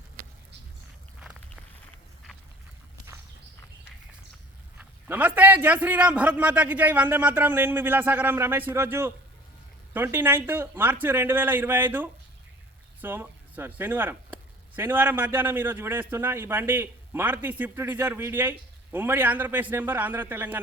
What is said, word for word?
నమస్తే, జయ శ్రీరామ్, భరత్ మాతాకి జై, వందే మాతరం. నేను మీ విలాసాగరం రమేష్. ఈరోజు ట్వంటీ నైన్త్ మార్చి రెండు వేల ఇరవై ఐదు సోమ సారీ శనివారం శనివారం మధ్యాహ్నం ఈరోజు విడేస్తున్నా. ఈ బండి మారుతి స్విఫ్ట్ డిజైర్ వీడిఐ, ఉమ్మడి ఆంధ్రప్రదేశ్ నెంబర్, ఆంధ్ర తెలంగాణ